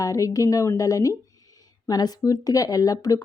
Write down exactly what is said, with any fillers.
ఆరోగ్యంగా ఉండాలని మనస్ఫూర్తిగా ఎల్లప్పుడూ